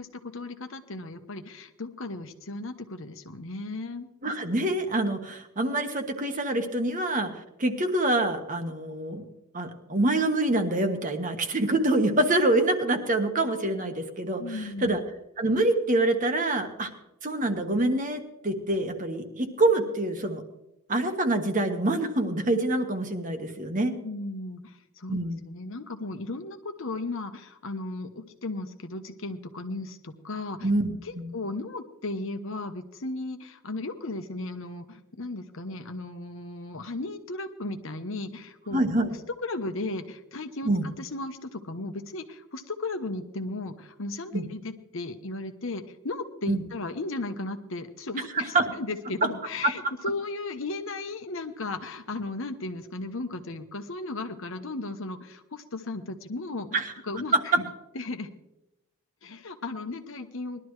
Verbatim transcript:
した断り方っていうのはやっぱりどっかでは必要になってくるでしょうね。まあね、あの、あんまりそうやって食い下がる人には、結局はあの、あ、お前が無理なんだよみたいなきついことを言わざるを得なくなっちゃうのかもしれないですけど、うん。ただ、あの無理って言われたら、あ、そうなんだ、ごめんねって言って、やっぱり引っ込むっていうその新たな時代のマナーも大事なのかもしんないですよね。うーん、そうでうん。すよね。なんかもういろんなことを今、あの、起きてますけど、事件とかニュースとか、うん、結うん。構ノーって言えば別に、あの、よくですね、あの、なんですかね、あの、ハニートラップみたいに、こう、はいはい。ホストクラブで大金をうん。使ってしまう人とかも、別にホストクラブに行っても、あの、シャンペうん。ン入れてって言われて、ノーって言っうん。たらいいんじゃないかなって私思ったりするんですけど、そういう言えない、なんか、あの、なんていうんですかね、文化というか、そういうのがあるから、どんどんそのホストさんたちも、なんかうまくいって、あのね、大金を